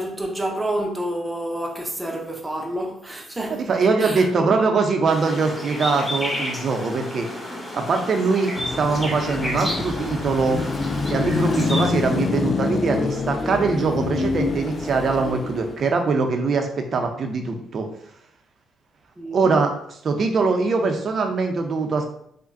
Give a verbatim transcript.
tutto già pronto, a che serve farlo? Cioè... Io gli ho detto proprio così quando gli ho spiegato il gioco, perché a parte lui stavamo facendo un altro titolo e all'improvviso la sera mi è venuta l'idea di staccare il gioco precedente e iniziare Alan Wake due, che era quello che lui aspettava più di tutto. Ora, sto titolo io personalmente ho dovuto aspettare